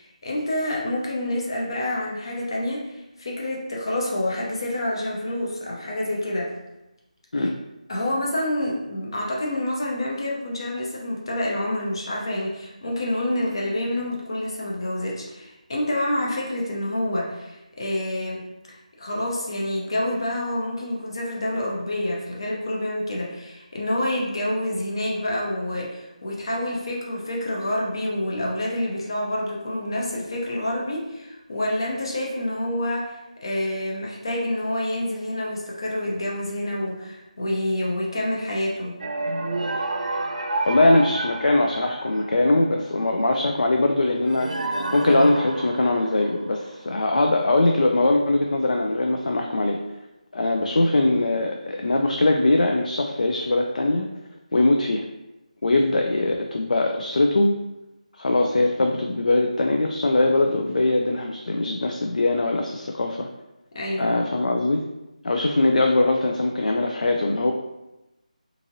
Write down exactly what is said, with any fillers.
أنت ممكن نسأل بقى عن حاجة تانية، فكرة خلاص هو حد سافر علشان فلوس أو حاجة زي كده. إمم. هو مثلًا أعتقد إن معظم اللي بيعمل كده بيكون شباب لسه في مبتدأ العمر، مش عارفة يعني ممكن نقول إن الغالبية منهم بتكون لسه ما اتجوزتش. أنت بقى مع فكرة إن هو آآ خلاص يعني يتجوز بقى، هو ممكن يكون سافر دولة أوروبية، في الغالب كله بيعمل كده، إن هو يتجوز هناك بقى و ويتحول فكره لفكر غربي، والأولاد اللي بيطلعوا برضه يكونوا بنفس الفكر الغربي، والّا أنت شايف إن هو آآ محتاج إن هو ينزل هنا ويستقر ويتجوز هنا و وي ويكمّل حياته؟ والله أنا مش في مكانه عشان أحكُم مكانه، بس وما ما أعرفش أحكُم عليه برضه، لإن أنا ممكن لو أنا ما اتحطيتش مكانه أعمل زيه، بس ه هاقدر أقول لِك الموضوع من وجهة نظري أنا من غير مثلًا ما أحكُم عليه. أنا باشوف إن إنها مشكلة كبيرة إن الشخص يعيش في بلد تانية ويموت فيها، ويبدأ ي تبقى أسرته خلاص هي ارتبطت بالبلد التانية دي، خصوصًا لو هي بلد أوروبية دينها مش مش نفس الديانة ولا نفس الثقافة. أيوه. آآ فاهمة قصدي؟ أو أشوف إن دي أكبر غلطة إنسان ممكن يعملها في حياته، إن هو